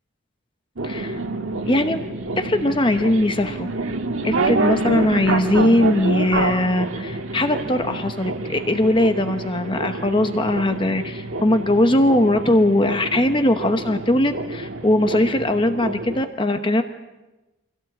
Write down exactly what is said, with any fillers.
يعني افرض مثلًا عايزين يسافروا، افرض مثلًا عايزين ي حاجة طارئة حصلت، آآ الولادة مثلًا، خلاص بقى هت هُم اتجوزوا ومراته حامل وخلاص هتولد، ومصاريف الأولاد بعد كده أنا باكلمك